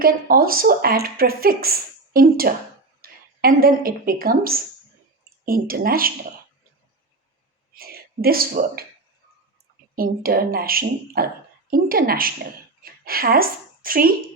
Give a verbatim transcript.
You can also add prefix inter and then it becomes international. This word international international has three